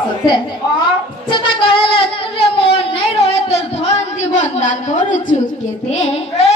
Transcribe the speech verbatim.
আছে ও সেটা কইলে তোরে মন নাই রয়ে তোর ধন জীবন দান করছু কেতে